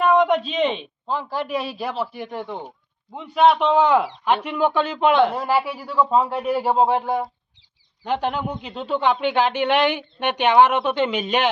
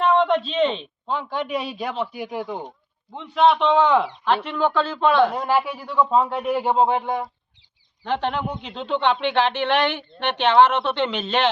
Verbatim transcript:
આવો તો જે ફોન કરી દે અહીં ઘેર પહોંચી તો તો બુનસા તો હાચુન મોકલવી પડે એવું ના કહી દીધું કે ફોન કરી દે ઘેર પહોંચે એટલે ના તને હું કીધું તું કે આપણી ગાડી લઈ ને તહેવારો તો તે મિલ્યા